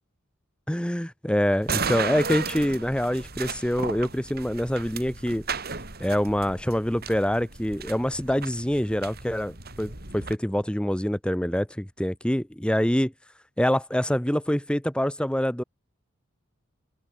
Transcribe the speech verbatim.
É, então, é que a gente, na real, a gente cresceu, eu cresci numa- nessa vilinha que é uma, chama Vila Operária, que é uma cidadezinha em geral, que era, foi, foi feita em volta de uma usina termoelétrica que tem aqui, e aí ela, essa vila foi feita para os trabalhadores